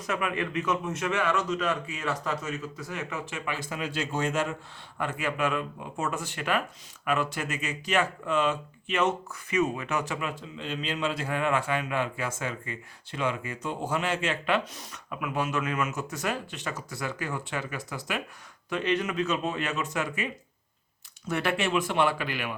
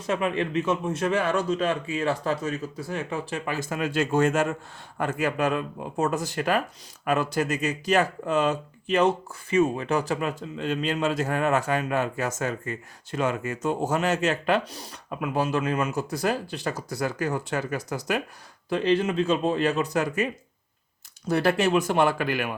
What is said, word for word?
আপনার এর বিকল্প হিসেবে আরও দুটো আর কি রাস্তা তৈরি করতেছে। একটা হচ্ছে পাকিস্তানের যে গোয়েদার আর কি আপনার পোর্ট আছে সেটা, আর হচ্ছে এদিকে কিয়া কিয়াউক ফিউ, এটা হচ্ছে আপনার মিয়ানমারে যেখানে রাখাইনরা আর কি আছে আর কি ছিল আর কি। তো ওখানে আর কি একটা আপনার বন্দর নির্মাণ করতেছে, চেষ্টা করতেছে আর কি, হচ্ছে আর কি আস্তে আস্তে। তো এই জন্য বিকল্প ইয়া করছে আর কি। তো এটাকেই বলছে মালাক্কা ডিলেমা।